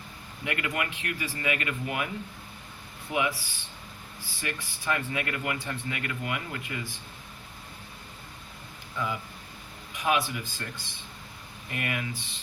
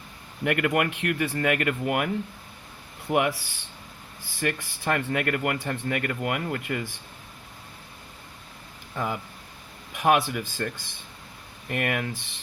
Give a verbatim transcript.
Negative one cubed is negative one plus six times negative one times negative one, which is uh, positive six. And